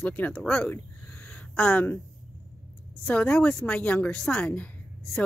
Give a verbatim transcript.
looking at the road. Um, so that was my younger son. So